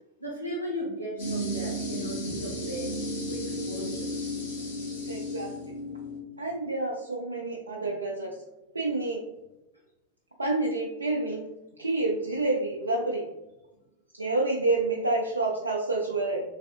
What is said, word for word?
The flavor you get from them cannot be compared with quick versions. Exactly. And there are so many other desserts. Pinni, Panjiri, Pirni, Kheer, Jalebi, Rabri. Every day, Mithai shops have such variety.